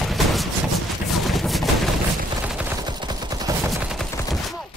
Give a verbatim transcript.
(no speech)